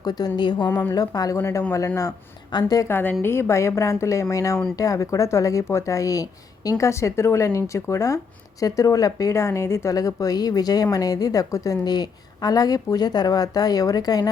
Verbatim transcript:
దక్కుతుంది హోమంలో పాల్గొనడం వలన. అంతేకాదండి, భయభ్రాంతులు ఏమైనా ఉంటే అవి కూడా తొలగిపోతాయి. ఇంకా శత్రువుల నుంచి కూడా శత్రువుల పీడ అనేది తొలగిపోయి విజయం అనేది దక్కుతుంది. అలాగే పూజ తర్వాత ఎవరికైనా